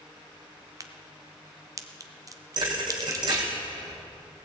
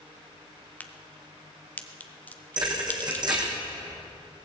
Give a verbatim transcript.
(no speech)